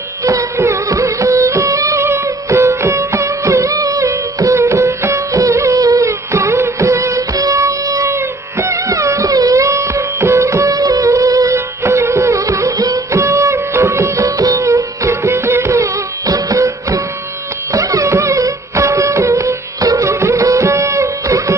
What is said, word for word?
(no speech)